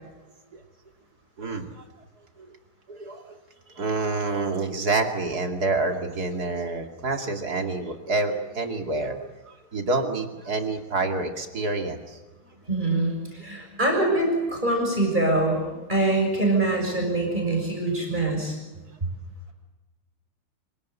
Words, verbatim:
Mm. Mm, exactly, and there are beginner classes any, ev- anywhere. You don't need any prior experience. Mhm. I'm a bit clumsy though. I can imagine making a huge mess.